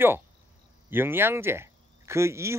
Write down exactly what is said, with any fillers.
뼈, 영양제, 그 이후